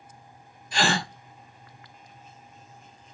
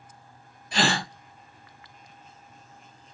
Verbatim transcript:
(no speech)